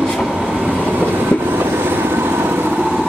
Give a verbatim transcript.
(no speech)